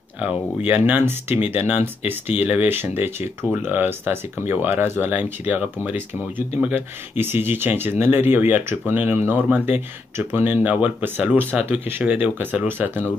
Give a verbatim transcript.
او یا نان سټیمي د نان اسټي الیویشن دی چې ټول ستاسې کوم یو اراز ولایم چې دی هغه په مریض کې موجود دی مګر ای سی جي چینجز نه لري او یا ټریپونین هم نورمال دی. ټریپونین اول په څلور ساعتو کې شوی دی او که څلور ساعته نه